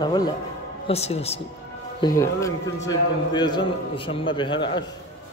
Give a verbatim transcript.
ولا غسل غسل. يمكن شيء يكون ديزن وشمر هذا عش.